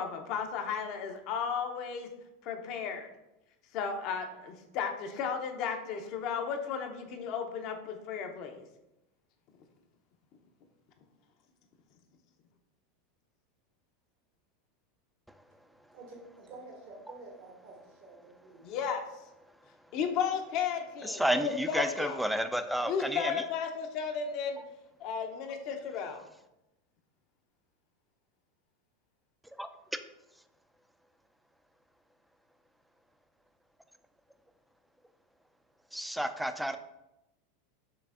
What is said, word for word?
Apostle Hyla is always prepared. So, uh, Doctor Sheldon, Doctor Sherelle, which one of you can you open up with prayer, please? Yes. You both had to. That's fine. You guys could have gone ahead, but uh, can you hear me? Apostle Sheldon and then uh, Minister Sherelle. Sakatar